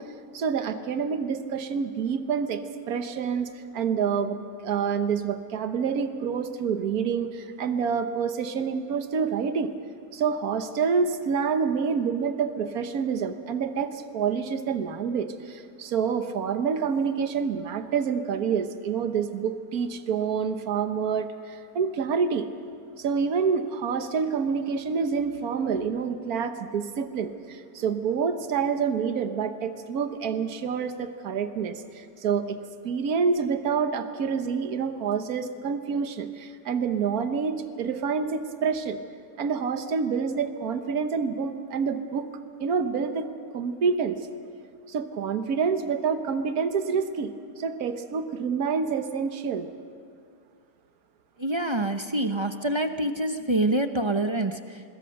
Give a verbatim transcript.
So the academic discussion deepens expressions, and the uh, and this vocabulary grows through reading, and the precision improves through writing. So hostel slang may limit the professionalism, and the text polishes the language. So formal communication matters in careers. You know, this book teach tone, format, and clarity. So even hostel communication is informal. You know, it lacks discipline. So both styles are needed, but textbook ensures the correctness. So experience without accuracy, you know, causes confusion, and the knowledge refines expression, and the hostel builds that confidence, and book and the book, you know, build the competence. So confidence without competence is risky. So textbook remains essential. Yeah, see, hostel life teaches failure tolerance.